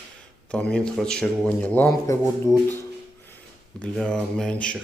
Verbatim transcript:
Там інфрачервоні лампи от тут для менших